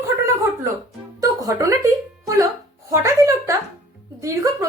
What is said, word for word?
ঘটনা ঘটলো। তো ঘটনাটি হলো, হঠাৎই লোকটা দীর্ঘ